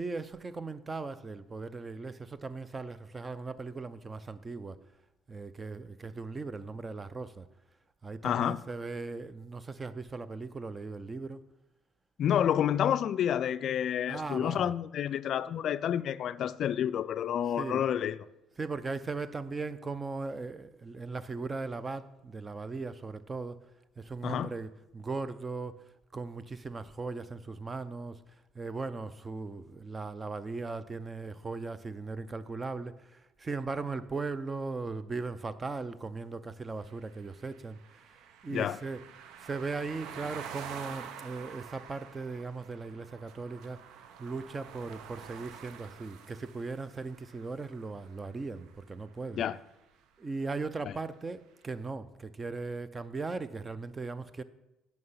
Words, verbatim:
Sí, eso que comentabas del poder de la iglesia, eso también sale reflejado en una película mucho más antigua, eh, que, que es de un libro, El nombre de la rosa. Ahí también Ajá. se ve, no sé si has visto la película o leído el libro. No, lo comentamos un día de que Ah, estuvimos vale. hablando de literatura y tal y me comentaste el libro, pero no, no Sí, lo he leído. sí, porque ahí se ve también como eh, en la figura del abad, de la abadía sobre todo, es un Ajá. hombre gordo, con muchísimas joyas en sus manos. Eh, bueno, su, la, la abadía tiene joyas y dinero incalculable. Sin embargo, en el pueblo viven fatal, comiendo casi la basura que ellos echan. Y Ya. se, se ve ahí, claro, cómo eh, esa parte, digamos, de la Iglesia Católica lucha por, por seguir siendo así. Que si pudieran ser inquisidores lo, ha- lo harían, porque no pueden. Ya. Y hay otra Vale. parte que no, que quiere cambiar y que realmente, digamos, quiere